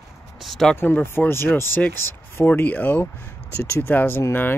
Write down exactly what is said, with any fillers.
Stock number four zero six four zero. It's a two thousand nine